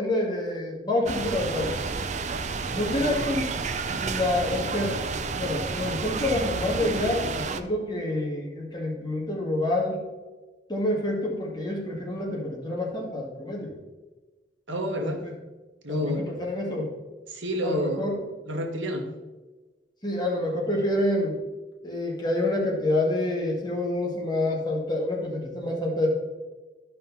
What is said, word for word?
네, 마우스라고 요새는 que el calentamiento global tome efecto porque ellos prefieren una temperatura más alta al promedio. Oh, ¿verdad? Lo, pensar en eso. Sí, lo, mejor, los reptilianos. Sí, a lo mejor prefieren eh, que haya una cantidad de C O dos más alta, una concentración más alta